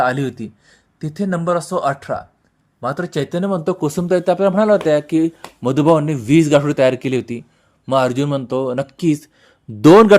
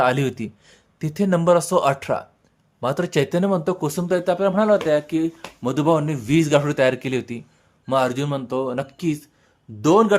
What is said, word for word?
आली होती, तिथे नंबर असतो अठरा. मात्र चैतन्य म्हणतो कुसुमताई तर आपल्याला म्हणाला होत्या की मधुभाऊंनी वीस गाठोडी तयार केली होती. मग अर्जुन म्हणतो नक्कीच दोन